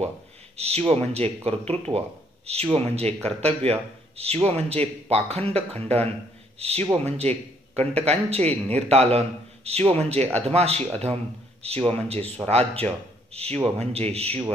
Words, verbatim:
शिव म्हणजे कर्तृत्व, शिव म्हणजे कर्तव्य, शिव म्हणजे पाखंड खंडन, शिव म्हणजे कंटकांचे निर्दालन, शिव म्हणजे अधमाशी अधम, शिव म्हणजे स्वराज्य, शिव म्हणजे शिव